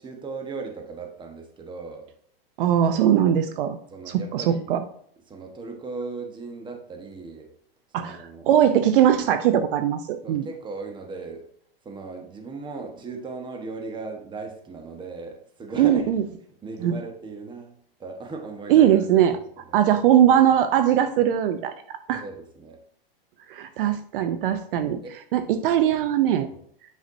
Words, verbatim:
中東料理とかだったんですけど、ああ、そうなんですか。そのそっかやっぱりそっか。そのトルコ人だったり、そあ、の多いって聞きました。聞いたことあります。そううん。結構多いので、その自分も中東の料理が大好きなので、すごい うんうん。恵まれているなと思いないいがらですね。過ごしてまあ、じゃあす。本場の味がするみたいそうですね。な。確かに確かに。え、なイタリアはね、